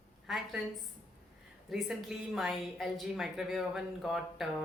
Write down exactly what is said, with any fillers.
Hi friends, recently my L G microwave oven got uh,